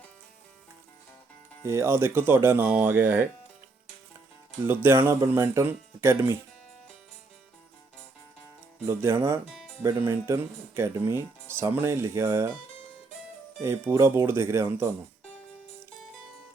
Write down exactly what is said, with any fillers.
ਇਹ ਆਹ ਦੇਖੋ ਤੁਹਾਡਾ ਨਾਮ ਆ ਗਿਆ ਹੈ Ludhiana badminton academy, Ludhiana badminton academy ਸਾਹਮਣੇ ਲਿਖਿਆ ਹੋਇਆ। ਇਹ ਪੂਰਾ ਬੋਰਡ ਦਿਖ ਰਿਹਾ ਹੁਣ ਤੁਹਾਨੂੰ।